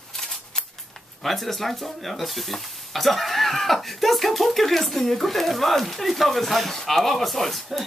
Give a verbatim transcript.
Meinst du, das langt so? Ja. Das für dich. Achso, das ist kaputt gerissen hier. Guck dir das mal an. Ich glaube, es hat. Aber was soll's.